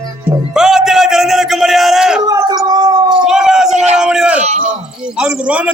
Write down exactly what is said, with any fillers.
கோபத்தில் தெரிந்திருக்கும்படியான அவருக்கு ரோம